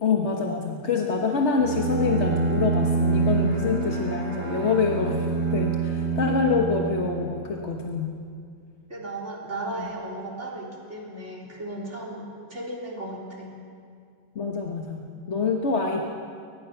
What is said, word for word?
어 맞아, 맞아. 그래서 나도 하나하나씩 선생님들한테 물어봤어. 이거는 무슨 뜻이냐 해서 영어 배우러 갔을 때 따갈로그 배워보고 그랬거든. 그 나라, 나라의 언어가 따로 있기 때문에 그건 참 재밌는 것 같아. 맞아, 맞아. 너는 또 아이